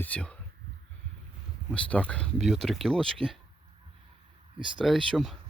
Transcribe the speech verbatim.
Ось так б'ю три кілочки і стрейчем.